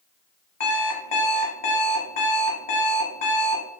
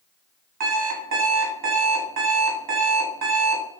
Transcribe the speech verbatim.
(no speech)